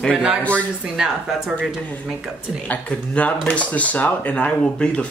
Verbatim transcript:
Hey but guys. Not gorgeous enough. That's why we're gonna do his makeup today. I could not miss this out, and I will be the